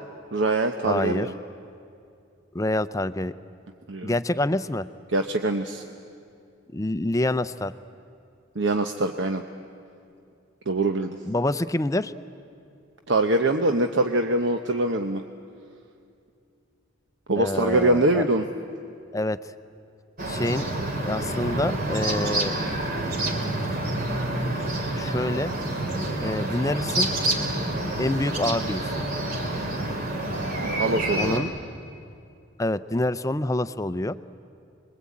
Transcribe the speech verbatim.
Royal Targaryen. Hayır. Royal Targaryen. Gerçek annesi mi? Gerçek annesi. Lyanna Stark. Lyanna Stark aynen. Doğru bildin. Babası kimdir? Targaryen da ne Targaryen'i hatırlamıyorum ben. Babası ee, Targaryen değil miydi onun? Evet. Şeyin aslında ee, şöyle e, Daenerys'in en büyük abisi. Halası onun. Evet, Daenerys onun halası oluyor.